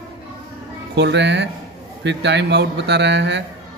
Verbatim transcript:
खोल रहे हैं, फिर टाइम आउट बता रहा है।